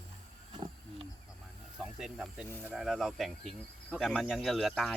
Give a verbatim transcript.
ประมาณสองเซนสามเซนก็ได้แล้วเราแต่งทิ้งแต่มันยังจะเหลือตา